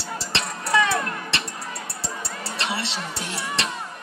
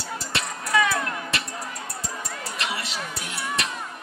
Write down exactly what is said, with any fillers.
Caution, baby.